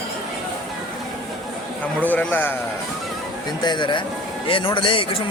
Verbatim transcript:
ನಮ್ಮ ಹುಡುಗರೆಲ್ಲ ತಿಂತಾ ಇದ್ದಾರೆ. ಏ ನೋಡಲೇ ಕೃಷ್ಣ